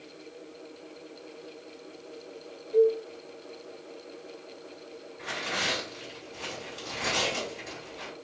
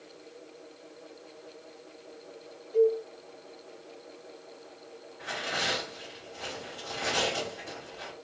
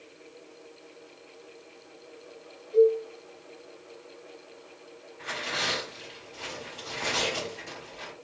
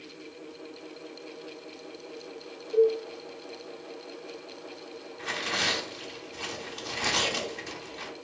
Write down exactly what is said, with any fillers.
(no speech)